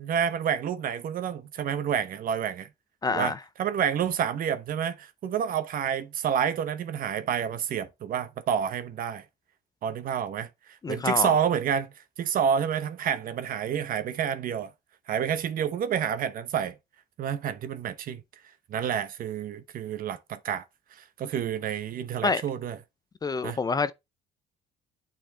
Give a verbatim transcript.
ใช่ไหมมันแหว่งรูปไหนคุณก็ต้องใช่ไหมมันแหว่งอะรอยแหว่งอะอ่าถูกป่ะถ้ามันแหว่งรูปสามเหลี่ยมใช่ไหมคุณก็ต้องเอาพายสไลด์ตัวนั้นที่มันหายไปเอามาเสียบถูกป่ะมาต่อให้มันได้พอนึกภาพออกไหมเหมือนจิ๊กซอนึกเข้าว์ก็เหมือนกันจิ๊กซอว์ใช่ไหมทั้งแผ่นเลยมันหายหายไปแค่อันเดียวอะหายไปแค่ชิ้นเดียวคุณก็ไปหาแผ่นนั้นใส่ใช่ไหมแผ่นที่มันแมทชิ่งนั่นแหละคือคือหลักตรรกะก็คือใน ไม่ intellectual ด้วยคือนะผมไม่เข้า